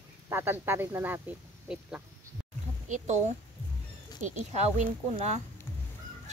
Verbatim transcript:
Tatadtarin na natin. Wait lang. At ito, iihawin ko na